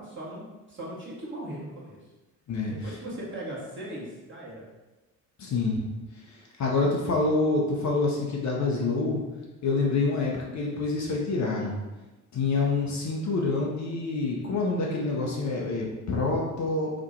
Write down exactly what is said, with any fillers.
Só não, só não tinha que morrer no começo. né? Depois que você pega seis, já era. Sim. Agora tu falou, tu falou assim que dava slow. Eu lembrei uma época que depois isso aí tiraram. Tinha um cinturão de. Como é o nome daquele negocinho? É, é proto.